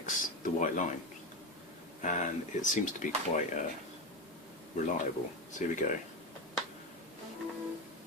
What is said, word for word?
the white line, and it seems to be quite uh, reliable. So here we go.